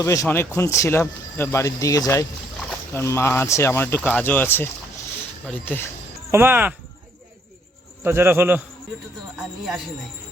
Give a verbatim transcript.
বেশ অনেকক্ষণ ছিলাম, বাড়ির দিকে যাই, কারণ মা আছে, আমার একটু কাজও আছে বাড়িতে। ও মা দরজাটা খোলো।